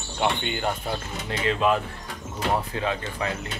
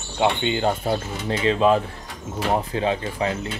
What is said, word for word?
काफ़ी रास्ता ढूंढने के बाद घुमा फिरा के फाइनली